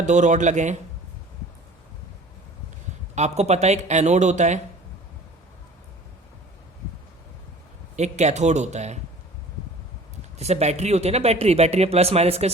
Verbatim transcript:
दो रॉड लगे हैं। आपको पता है एक एनोड होता है, एक कैथोड होता है। जैसे बैटरी होती है ना, बैटरी बैटरी में प्लस माइनस के